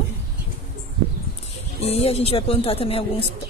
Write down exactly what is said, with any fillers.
E a gente vai plantar também alguns